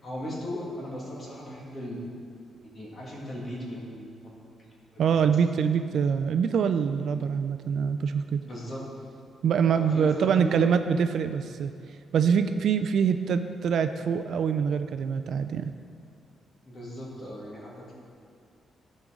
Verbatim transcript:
عوميزته أنا بس أنا بصراحة باحب ال يعني عارف أنت الbeat من اه الbeat الbeat الbeat هو الرابر عامة انا بشوف كده. بالضبط. ب- ما في ب- طبعا مثلًا الكلمات بتفرق بس بس في في في هتات طلعت فوق قوي من غير كلمات عادي يعني. بالضبط آه، يعني حتى تل